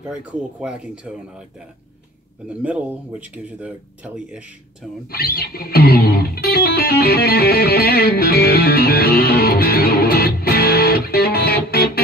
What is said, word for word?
Very cool quacking tone, I like that. In the middle, which gives you the telly-ish tone.